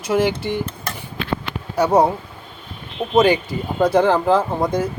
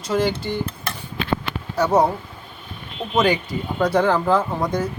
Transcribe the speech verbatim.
পিছনে একটি এবং উপরে একটি। আপনারা জানেন আমরা আমাদের